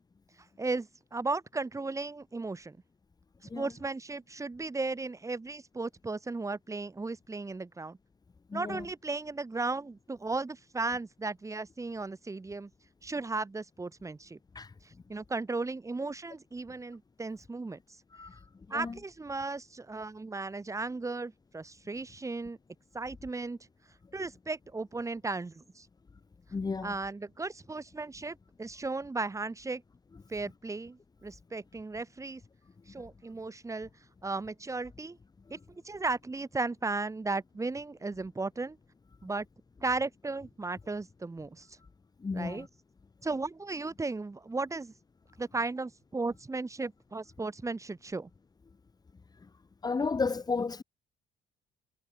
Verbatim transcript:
is about controlling emotion. Yeah. Sportsmanship should be there in every sports person who are playing who is playing in the ground. Not Yeah. only playing in the ground, to all the fans that we are seeing on the stadium should have the sportsmanship. You know, controlling emotions even in tense movements. Yeah. Athletes must uh, manage anger, frustration, excitement to respect opponent and rules. Yeah. And good sportsmanship is shown by handshake, fair play, respecting referees, show emotional uh, maturity. It teaches athletes and fans that winning is important, but character matters the most, Yeah. right? So, what do you think? What is the kind of sportsmanship a sportsman should show? I know the sports